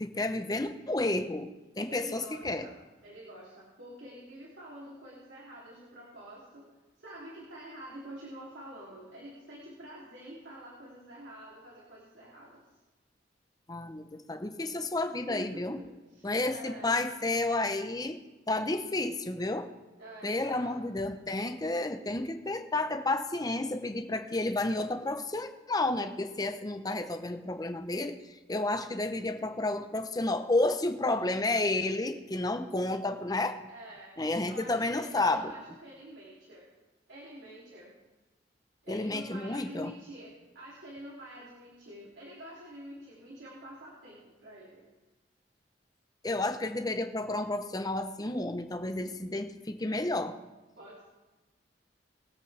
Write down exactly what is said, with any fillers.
Se quer viver no erro. Tem Ele pessoas que querem. gosta, ele gosta, porque ele vive falando coisas erradas de propósito, sabe que tá errado e continua falando. Ele sente prazer em falar coisas erradas, fazer coisas erradas. Ah, meu Deus, tá difícil a sua vida aí, viu? Com esse É, pai seu aí, tá difícil, viu? é, Pelo amor de Deus, tem que, tem que tentar ter paciência, pedir para que ele vá em outra profissional, né? Porque se essa não está resolvendo o problema dele, eu acho que deveria procurar outro profissional. Ou se o problema é ele, que não conta, né? é. Aí a gente também não Mas eu sabe. acho que ele mente. Ele mente. Ele Ele não mente vai muito? admitir. Acho que ele não vai admitir. Ele gosta de mentir. Mentir é um passatempo pra ele. Eu acho que ele deveria procurar um profissional assim, um homem. Talvez ele se identifique melhor. Pode